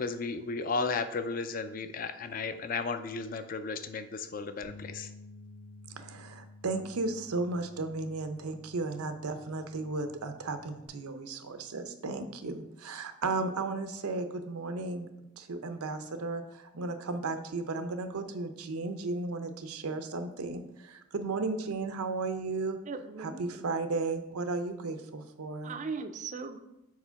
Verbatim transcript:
because we we all have privilege, and we and I and I want to use my privilege to make this world a better place. Thank you so much, Dominion. Thank you. And I definitely would uh, tap into your resources. Thank you. Um, I want to say good morning to Ambassador. I'm going to come back to you, but I'm going to go to Jean. Jean wanted to share something. Good morning, Jean. How are you? Good Happy morning. Friday. What are you grateful for? I am so